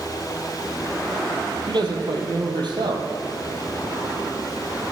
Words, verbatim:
She doesn't quite know herself.